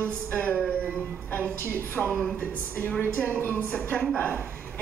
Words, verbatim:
Uh, until from this, you return in September.